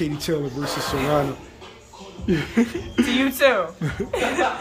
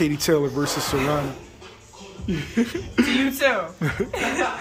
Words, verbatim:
Katie Taylor versus Serrano. To you too.